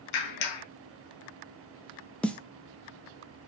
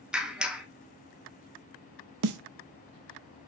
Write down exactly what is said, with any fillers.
(no speech)